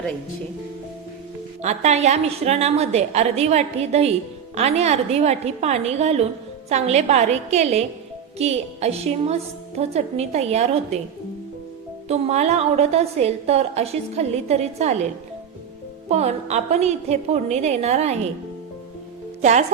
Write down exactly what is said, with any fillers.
करायची. आता या मिश्रणामध्ये अर्धी वाटी दही आणि अर्धी वाटी पाणी घालून चांगले बारीक केले की अशी मस्त चटणी तयार होते. तुम्हाला आवडत असेल तर अशीच खाल्ली तरी चालेल, पण आपण इथे फोडणी देणार आहे. त्यासाठी